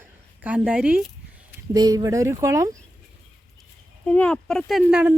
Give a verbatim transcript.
കാന്താരി. ദേ ഇവിടെ ഒരു കുളം. ഇനി അപ്പുറത്ത് എന്താണെന്ന്